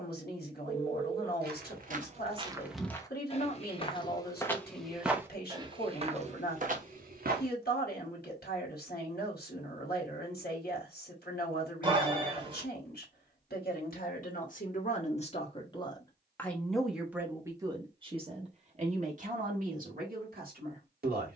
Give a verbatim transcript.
was an easygoing mortal and always took things placidly, but he did not mean to have all those fifteen years of patient courting go for nothing. He had thought Anne would get tired of saying no sooner or later, and say yes, if for no other reason than to have a change. But getting tired did not seem to run in the Stockard blood. "I know your bread will be good," she said, "and you may count on me as a regular customer." Life.